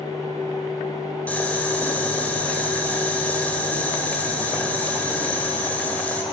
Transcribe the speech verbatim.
(no speech)